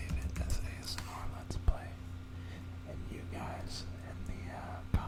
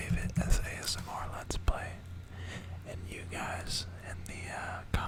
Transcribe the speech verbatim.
David as A S M R Let's Play, and you guys in the uh, comments